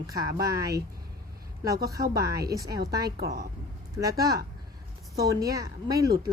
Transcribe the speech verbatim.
ขาบายเราก็เข้าบาย เอส แอล ใต้กรอบแล้วก็โซนเนี้ยไม่หลุด